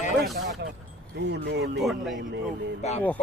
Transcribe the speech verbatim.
Lu lu lu lu lu lu.